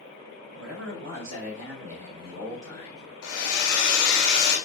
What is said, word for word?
whatever it was that had happened in the old times.